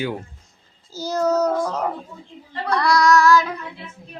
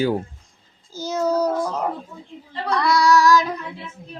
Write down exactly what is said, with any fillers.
U U R